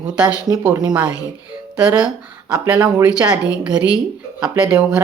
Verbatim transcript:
भूताष्णी पौर्णिमा आहे. तर आपल्याला होळीच्या आधी घरी आपल्या देवघरात